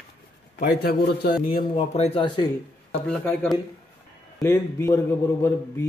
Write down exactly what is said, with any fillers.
पायथागोरसचा नियम वापरायचा असेल आपल्याला काय करायला, लेन बी वर्ग बरोबर बी